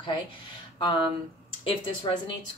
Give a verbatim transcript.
okay? Um, if this resonates,